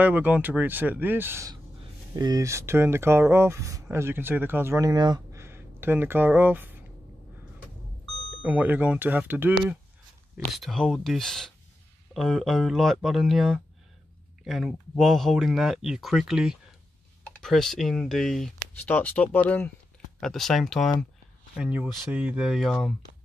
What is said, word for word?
So we're going to reset this. Is turn the car off. As you can see, the car's running now. Turn the car off, and what you're going to have to do is to hold this O O light button here, and while holding that you quickly press in the start stop button at the same time, and you will see the um,